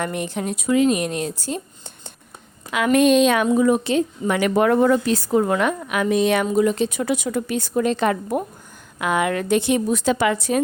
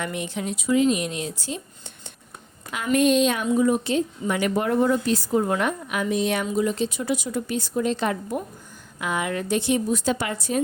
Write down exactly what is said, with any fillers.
আমি এখানে ছুরি নিয়ে নিয়েছি। আমি এই আমগুলোকে মানে বড় বড় পিস করব না, আমি এই আমগুলোকে ছোট ছোট পিস করে কাটবো। আর দেখেই বুঝতে পারছেন